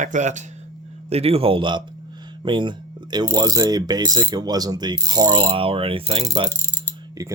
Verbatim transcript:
fact that they do hold up. I mean, it was a basic, it wasn't the Carlisle or anything, but